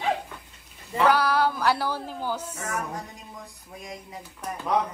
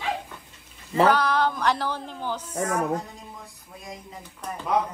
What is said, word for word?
From Anonymous. From Anonymous, may nagpa.